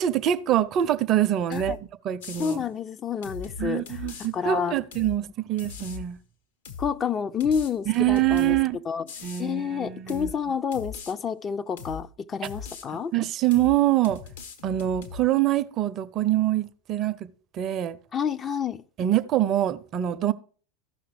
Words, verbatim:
ちって結構コンパクトですもんね、はい、どこ行くにも。そうなんですそうなんです。だから福岡っていうのも素敵ですね。福岡も、うん、好きだったんですけど、ねえ、いくみさんはどうですか？最近どこか行かれましたか？私もあのコロナ以降どこにも行ってなくて、はいはい。え猫もあのど